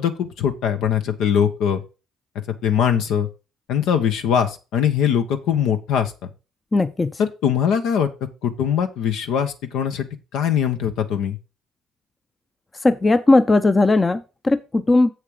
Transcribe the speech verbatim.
तो खूप छोटा आहे, पण ह्याच्यातले लोकं, ह्याच्यातली माणसं, त्यांचा विश्वास आणि हे लोकं खूप मोठा असतात. नक्कीच. तर तुम्हाला काय वाटतं कुटुंबात विश्वास टिकवण्यासाठी काय नियम ठेवता तुम्ही? सगळ्यात महत्त्वाचं झालं ना, तर कुटुंब